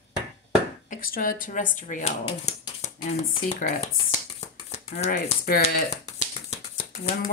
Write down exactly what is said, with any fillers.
extraterrestrial and secrets. All right, Spirit. One more.